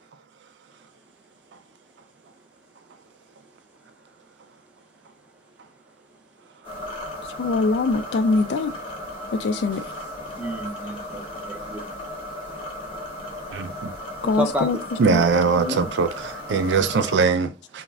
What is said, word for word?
Wala, 못합니다. 어제는 Yeah, yeah, what's up, bro? Angels no flying.